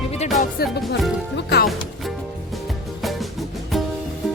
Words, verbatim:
इथे डॉग्स आहेत बघ भरपूर. काव